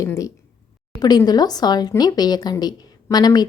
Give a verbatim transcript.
ఇప్పుడు ఇందులో సాల్ట్ని వేయకండి. మనం ఈ